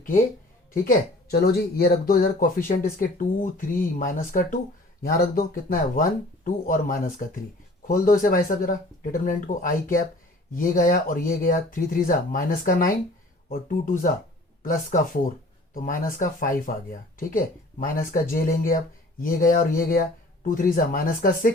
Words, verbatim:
के, ठीक है। चलो जी ये रख दो इधर, कोफिशिएंट इसके टू थ्री माइनस का टू, यहां रख दो कितना है वन टू और माइनस का थ्री। खोल दो इसे भाई साहब जरा डिटरमिनेंट को, आई कैप ये गया और ये गया, थ्री थ्री जा माइनस का नाइन और टू टू जा प्लस का फोर, तो माइनस का फाइव आ गया, ठीक है। माइनस का जे लेंगे अब, ये गया और ये गया, टू थ्री जा माइनस का सिक्स